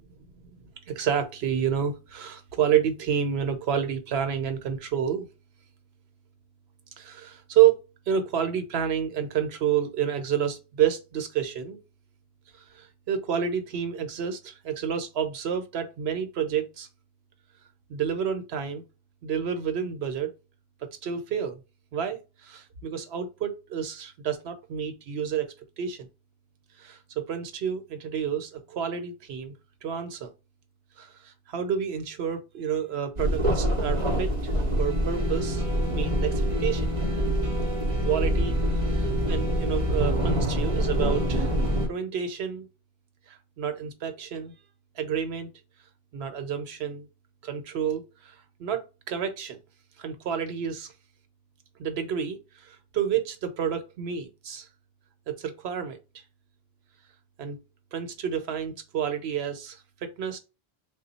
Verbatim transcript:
Exactly, you know, quality theme, you know, quality planning and control. So, you know, quality planning and control in Excelos best discussion. The quality theme exists. Excelos observed that many projects deliver on time, deliver within budget, but still fail. Why? Because output is does not meet user expectation. So Prince two introduced a quality theme to answer. How do we ensure you know uh, products are fit for purpose, meet the expectation? Quality and you know uh, Prince two is about implementation, not inspection; agreement, not assumption; control, not correction; and quality is the degree to which the product meets its requirement. And Prince two defines quality as fitness